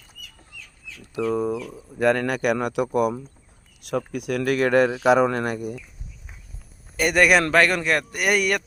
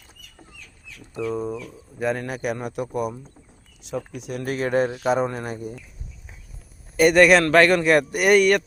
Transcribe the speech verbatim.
তো জানি না কেন এত কম, সব কিছু ইন্ডিকেটের কারণে নাকি। এই দেখেন বাইগন ক্ষেত, এই এত